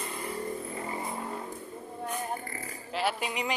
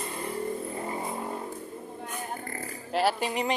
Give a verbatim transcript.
Kay Ate Mimay.